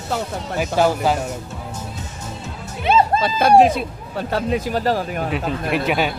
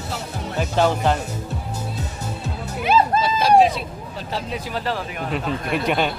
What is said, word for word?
five thousand. Pantab na si, pantab na si madam.